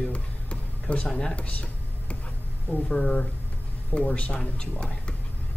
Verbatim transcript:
cosine x over four sine of two i.